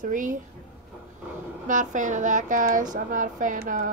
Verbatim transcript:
three. I'm not a fan of that, guys. I'm not a fan of